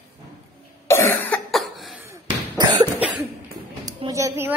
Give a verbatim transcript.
मुझे फीवर